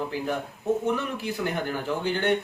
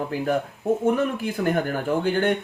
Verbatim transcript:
ਪੈਂਦਾ ਉਹ ਉਹਨਾਂ ਨੂੰ ਕੀ ਸੁਨੇਹਾ ਦੇਣਾ ਚਾਹੋਗੇ ਜਿਹੜੇ